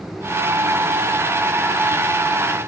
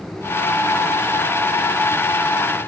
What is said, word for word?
(no speech)